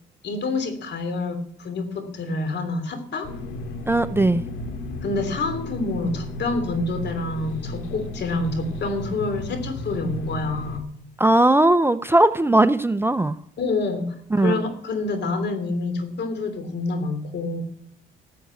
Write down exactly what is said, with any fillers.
이동식 가열 분유포트를 하나 샀다? 아, 네. 근데 사은품으로 젖병 건조대랑 젖꼭지랑 젖병 솔 세척솔이 온 거야. 아, 사은품 많이 준다. 어, 그래, 응. 근데 나는 이미 젖병 솔도 겁나 많고,